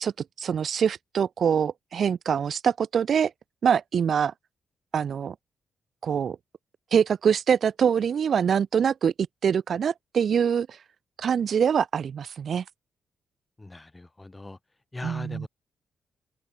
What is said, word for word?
ちょっとそのシフト、こう変換をしたことで、まあ、今、あの、こう、計画してた通りにはなんとなくいってるかなっていう感じではありますね。なるほど。いや、でもうん。